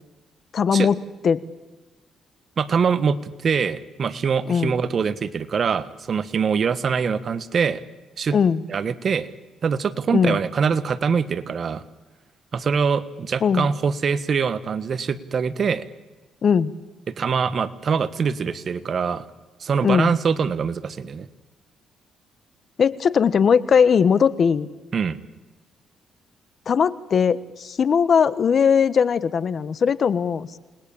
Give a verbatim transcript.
束持って。まあ、玉持ってて、まあ、紐、紐が当然ついてるから、その紐を揺らさないような感じで、シュッて上げて、ただちょっと本体はね、必ず傾いてるから、まあ、それを若干補正するような感じでシュッて上げて、うん、で、玉、まあ、玉がツルツルしてるから、そのバランスを取るのが難しいんだよね。うん、え、ちょっと待って、もう一回いい？戻っていい？うん。玉って紐が上じゃないとダメなの？それとも、